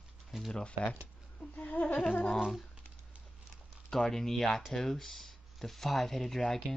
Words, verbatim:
His little effect. Freaking long. Guardian Eatos, the five-headed dragon.